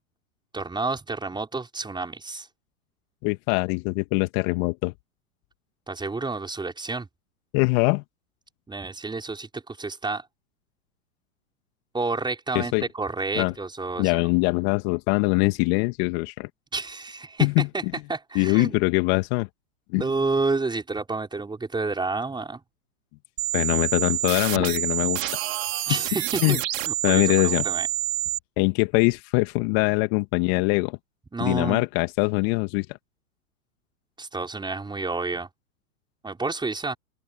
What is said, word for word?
Tornados, terremotos, tsunamis. Muy fácil, así con los terremotos. ¿Está seguro de su elección? Ajá. Debe decirle, Sosito, que usted está Que correctamente soy. Ah, correcto, ya, socio. me- ya me estaba asustando con el silencio, socio. Y uy, pero ¿qué pasó? No, Sosito era para meter un poquito de drama. Pues no meta tanto drama, así que no me gusta. Por Bueno, eso mire, socio. pregúntame. ¿En qué país fue fundada la compañía Lego? No, ¿Dinamarca, Estados Unidos o Suiza? Estados Unidos es muy obvio. Voy por Suiza.